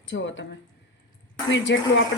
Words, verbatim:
જુઓ તમે મિનિટ જેટલું આપણે